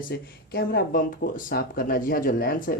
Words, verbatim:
से camera bump को साफ करना। जी हाँ, जो लेंस है